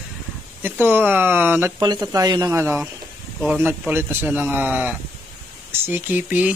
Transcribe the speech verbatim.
Ito, uh, nagpalit na tayo ng ano, o nagpalit na siya ng uh, C K P